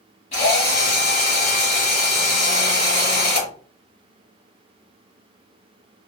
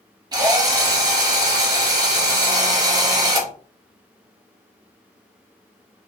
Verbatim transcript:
(no speech)